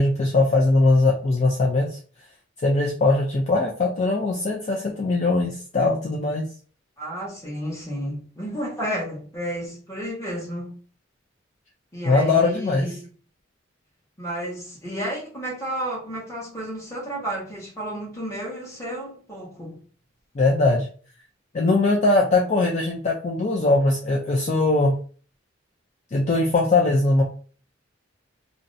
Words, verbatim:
o pessoal fazendo lança- os lançamentos, sempre eles postam tipo, ah, faturamos cento e sessenta milhões, tal, tudo mais. Ah, sim, sim. É, é isso por aí mesmo. E Eu adoro aí, demais. mas, e aí, como é que tá, como é que estão as coisas no seu trabalho? Que a gente falou muito do meu e o seu pouco. Verdade. No meu tá, tá correndo, a gente tá com duas obras. Eu, eu sou. Eu tô em Fortaleza, numa,